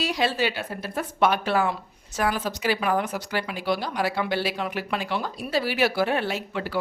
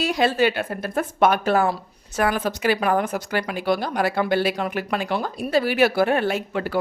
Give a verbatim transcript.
Health related sentences பார்க்கலாம். சேனலை subscribe பண்ணாதவங்க சப்ஸ்கிரைப் பண்ணிக்கோங்க. மறக்காம பெல் ஐக்கானை கிளிக் பண்ணிக்கோங்க. இந்த வீடியோக்கு ஒரு லைக் போட்டுக்கோங்க.